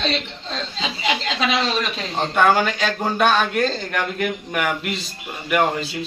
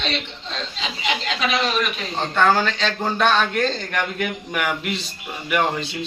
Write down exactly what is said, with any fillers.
তার মানে এক ঘন্টা আগে গাভীকে বীজ দেওয়া হয়েছে।